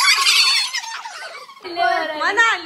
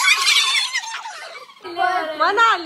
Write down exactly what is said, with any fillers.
Manali